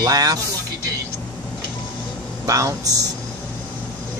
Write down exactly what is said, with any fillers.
Laughs, bounce,